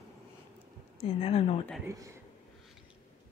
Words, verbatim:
でなるの歌です。